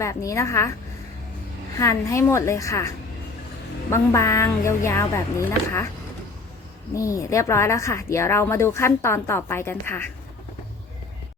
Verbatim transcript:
แบบนี้นะคะหั่นให้หมดเลยค่ะบางๆยาวๆแบบนี้นะคะนี่เรียบร้อยแล้วค่ะเดี๋ยวเรามาดูขั้นตอนต่อไปกันค่ะ